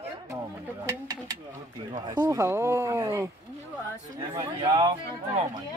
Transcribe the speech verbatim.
Khu khẩu